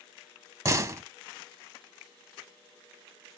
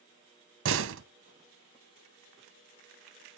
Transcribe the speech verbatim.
(no speech)